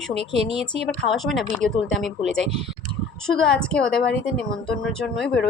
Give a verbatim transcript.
শুনে খেয়ে নিয়েছি। এবার খাওয়ার সময় না ভিডিও তুলতে আমি ভুলে যাই। শুধু আজকে ওদের বাড়িতে নেমন্তন্নের জন্যই বেরো